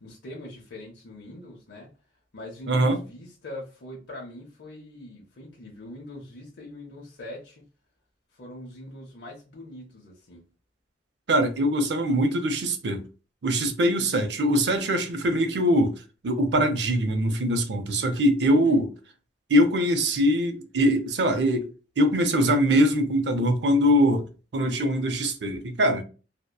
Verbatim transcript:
uns temas diferentes no Windows, né? Mas o Windows uhum. Vista foi, para mim, foi, foi incrível. O Windows Vista e o Windows sete foram os Windows mais bonitos, assim. Cara, eu gostava muito do X P. O X P e o sete. O sete eu acho que ele foi meio que o, o paradigma, no fim das contas. Só que eu, eu conheci, sei lá, eu comecei a usar mesmo o computador quando, quando eu tinha o Windows X P. E, cara,